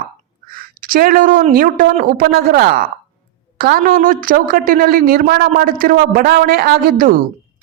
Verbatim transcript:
Chelur new town ಉಪನಗರ ಕಾನೂನು ಚೌಕಟ್ಟಿನಲ್ಲಿ ನಿರ್ಮಾಣ ಮಾಡುತ್ತಿರುವ ಬಡಾವಣೆ ಆಗಿದ್ದು